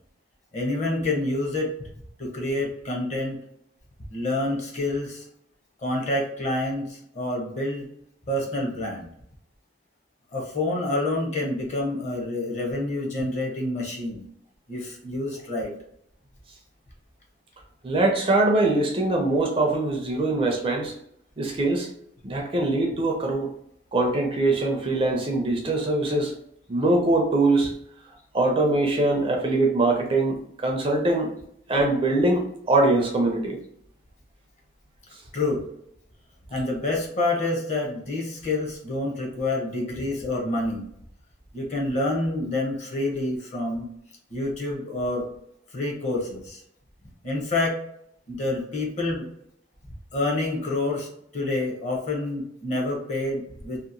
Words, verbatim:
Anyone can use it to create content, learn skills, contact clients, or build personal brand. A phone alone can become a re- revenue generating machine if used right. Let's start by listing the most powerful zero investments skills that can lead to a crore: content creation, freelancing, digital services, no code tools, automation, affiliate marketing, consulting, and building audience community. True. And the best part is that these skills don't require degrees or money. You can learn them freely from YouTube or free courses. In fact, the people earning crores today often never paid with